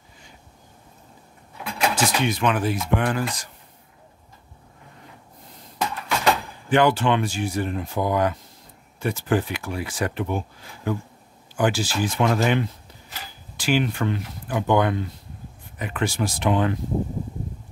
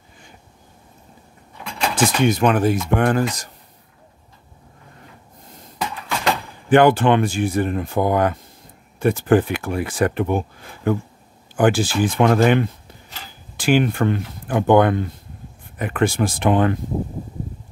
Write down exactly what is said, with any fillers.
Just used one of these burners. The old timers use it in a fire. That's perfectly acceptable. I just use one of them. Tin from, I buy them at Christmas time.